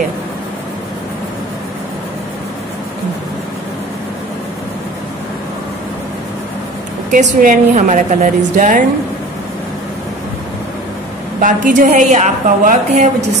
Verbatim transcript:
Okay student, ये हमारा colour is done. बाकी जो है ये आपका वर्क है, जिस